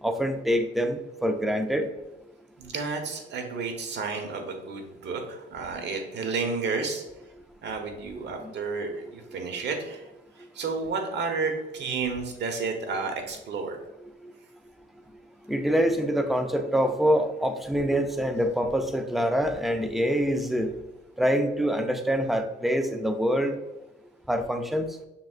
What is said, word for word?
often take them for granted. That's a great sign of a good book. Uh, it lingers uh, with you after you finish it. So, what other themes does it uh, explore? It delves into the concept of uh, obsolescence and purpose. Clara and A I is uh, trying to understand her place in the world, her functions.